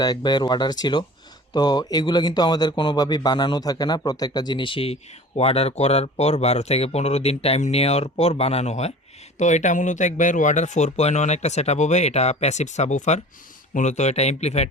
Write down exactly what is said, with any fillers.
এক ভাইয়ের অর্ডার ছিল। তো এগুলো কিন্তু আমাদের কোনোভাবেই বানানো থাকে না, প্রত্যেকটা জিনিসই অর্ডার করার পর বারো থেকে পনেরো দিন টাইম নেওয়ার পর বানানো হয়। তো এটা মূলত এক ভাইয়ের অর্ডার ফোর পয়েন্ট ওয়ান একটা সেট আপ হবে। এটা প্যাসিভ সাবউফার, মূলত এটা এমপ্লিফায়ার